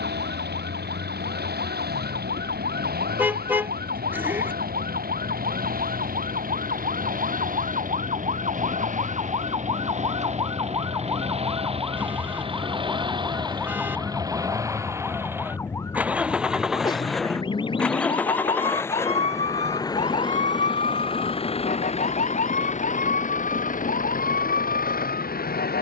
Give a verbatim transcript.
(no speech)